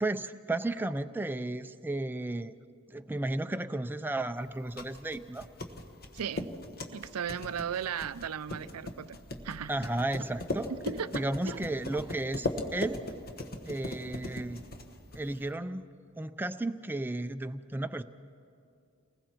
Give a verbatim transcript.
Pues básicamente es, eh, me imagino que reconoces a- al profesor Snape, ¿no? Sí, el que estaba enamorado de la, de la mamá de Harry Potter. Ajá, exacto. Digamos que lo que es él, eh, eligieron un casting que de, un- de una persona